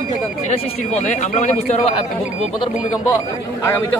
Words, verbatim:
এটা সৃষ্টির ফলে আমরা মানে বুঝতে পারবো ভূমিকম্প আগামীতে